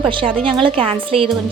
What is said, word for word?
പക്ഷേ അത് ഞങ്ങൾ ക്യാൻസൽ ചെയ്തു.